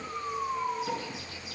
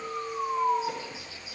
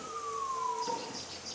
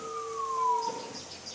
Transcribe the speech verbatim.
(no speech)